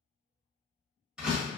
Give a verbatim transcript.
(no speech)